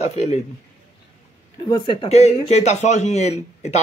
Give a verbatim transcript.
tá feliz. Você tá quem, triste? Quem tá sozinho ele. Ele tá